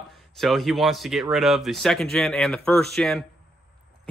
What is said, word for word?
So he wants to get rid of the second gen and the first gen.